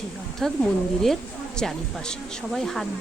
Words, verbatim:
অর্থাৎ মন্দিরের চারিপাশে সবাই হাত